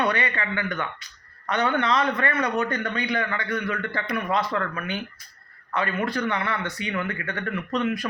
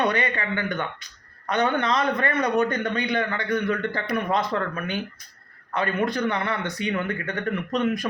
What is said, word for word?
ஒரே கண்டென்ட் தான். அதை வந்து நாலு ஃப்ரேமில் போட்டு இந்த மீட்டில் நடக்குதுன்னு சொல்லிட்டு டக்குன்னு ஃபாஸ்ட் ஃபார்வர்ட் பண்ணி அப்படி முடிச்சிருந்தாங்கன்னா அந்த சீன் வந்து கிட்டத்தட்ட முப்பது நிமிஷம்